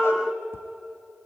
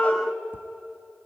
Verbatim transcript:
(no speech)